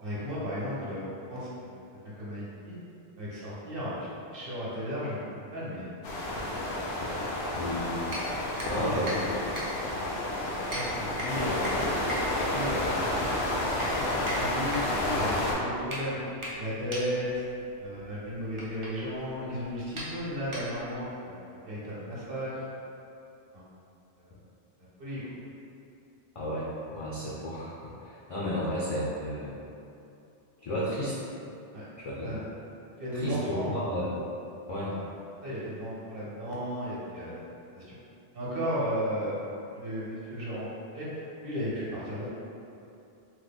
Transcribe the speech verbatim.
Avec moi, par exemple, heu, pour moi, ce qui fonctionne comme Nike, avec sortir, je je suis sur un T D R, je me dis: «Ah mais» heu, voilà, heu je pense que plus, heu, plus la chaussure la tête, heu, même plus mauvais dirigeants. Ils ont eu Citroën là dernièrement qui a qui a été un massacre. Enfin, c'est, heu, c'est la folie, quoi. Ah ouais, ouais, c'est beau. Non, mais en vrai, c'est un peu, tu vois, triste. Ouais, Tu vois, bah, il y a des triste de enfants. voir, heu ouais. Ouais, c'est ça, il y a des enfants là-dedans, il y a des réhabilitations et encore, heu, le monsieur que j'ai rencontré, lui, il avait pu partir de là.